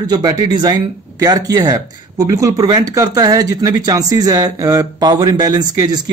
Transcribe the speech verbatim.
जो battery design तैयार किया है वो बिल्कुल प्रिवेंट करता है जितने भी चांसेस है पावर इम्बैलेंस के, जिसकी